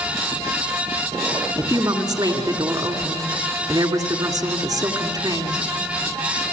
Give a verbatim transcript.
A few moments later the door opened, and there was the rustle of a silken train.